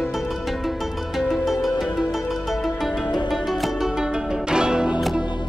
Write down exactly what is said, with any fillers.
(no speech)